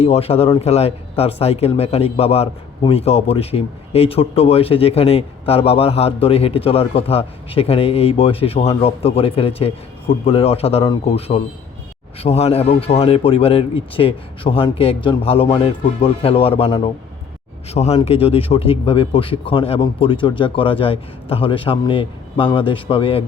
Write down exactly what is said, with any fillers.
এই অসাধারণ খেলায় তার সাইকেল মেকানিক বাবার ভূমিকা অপরিসীম। এই ছোট্ট বয়সে যেখানে তার বাবার হাত ধরে হেঁটে চলার কথা, সেখানে এই বয়সে সোহান রপ্ত করে ফেলেছে ফুটবলের অসাধারণ কৌশল। সোহান এবং সোহানের পরিবারের ইচ্ছে সোহানকে একজন ভালো মানের ফুটবল খেলোয়াড় বানানো। সোহানকে যদি সঠিকভাবে প্রশিক্ষণ এবং পরিচর্যা করা যায়, তাহলে সামনে বাংলাদেশ পাবে এক